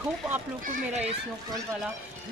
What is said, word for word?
hope आप लोग को मेरा एस स्नोफॉल वाला